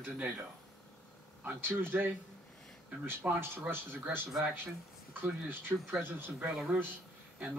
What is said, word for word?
to NATO. On Tuesday, in response to Russia's aggressive action, including its troop presence in Belarus and